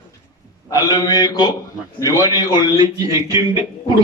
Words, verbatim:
Allah wi ko mi waɗi on lekki e kinde